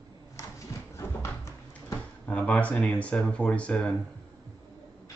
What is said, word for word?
Uh, Box Indian seven forty-seven.